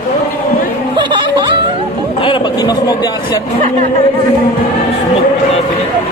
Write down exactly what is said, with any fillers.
Ay, pag kimasmog di aksyan. Smoke pa sa